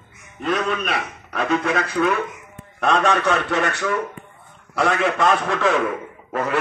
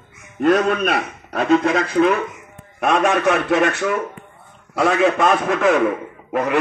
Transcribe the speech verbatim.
ఏమున్నా అది జెరాక్స్లు, Aadhaar card xerox, అలాగే పాస్ ఫోటోలు ఒక